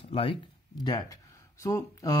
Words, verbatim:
like that. So uh,